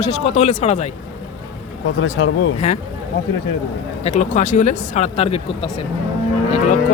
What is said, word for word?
শেষ কত হলে ছাড়া যায়? কত হলে ছাড়বো? হ্যাঁ, এক লক্ষ আশি হলে ছাড়ার টার্গেট করতেছেন। এক লক্ষ